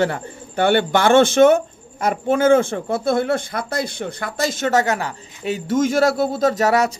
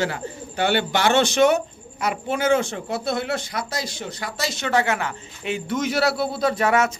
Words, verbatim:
না, তাহলে বারোশো আর পনেরোশো কত হইল? সাতাইশশো। সাতাইশশো টাকা না, এই দুই জোড়া কবুতর যারা